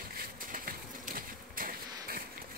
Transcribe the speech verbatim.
(no speech)